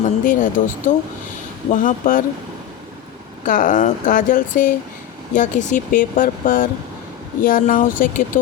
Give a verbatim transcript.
मंदिर है दोस्तों, वहाँ पर का काजल से या किसी पेपर पर या नाव से कि तो